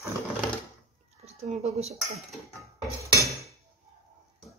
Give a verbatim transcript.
तर तुम्ही बघू शकता